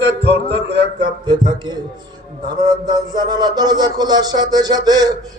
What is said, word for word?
থরথর করে কাঁপতে থাকে। জানালা দরজা খোলার সাথে সাথে